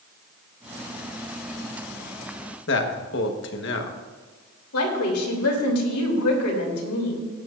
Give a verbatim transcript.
That ought to now. Likely she'd listen to you quicker than to me.